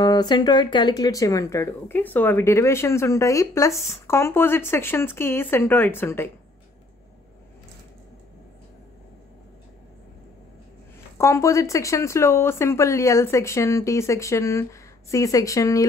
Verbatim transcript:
Centroid calculate చేయమంటాడు. Okay, so అవి derivations ఉంటాయి, plus composite సెక్షన్స్కి సెంట్రాయిడ్స్ ఉంటాయి. Composite సెక్షన్స్లో simple L section, tea section, C section